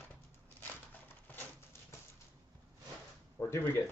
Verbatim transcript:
Or did we get